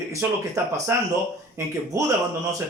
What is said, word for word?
Eso es lo que está pasando, en que Buda abandonó ese